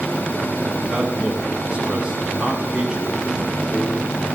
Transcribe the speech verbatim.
That look expressed not hatred,